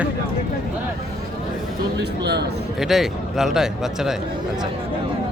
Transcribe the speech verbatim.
চল্লিশ প্লাস। এটাই লালটাই বাচ্চাটাই? আচ্ছা